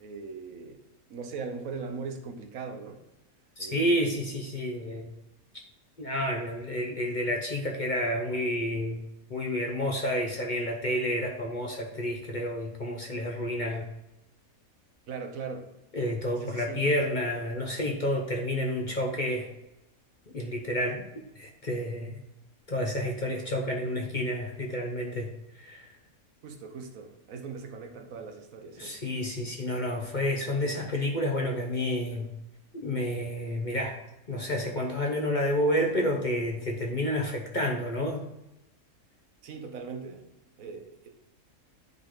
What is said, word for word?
eh, no sé, a lo mejor el amor es complicado, ¿no? Eh, Sí, sí, sí, sí. No, el, el- el de la chica que era muy, muy hermosa y salía en la tele, era famosa actriz, creo, y cómo se les arruina claro, claro. eh, todo Sí, por sí, la sí. pierna, no sé, y todo termina en un choque, es literal. Este, todas esas historias chocan en una esquina, literalmente. Justo, justo. Es donde se conectan todas las historias, siento. Sí, sí, sí, no, no, fue, son de esas películas, bueno, que a mí me, mirá, no sé hace cuántos años no la debo ver, pero te, te terminan afectando, ¿no? Sí, totalmente. Eh,